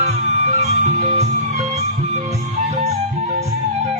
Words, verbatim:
(no speech)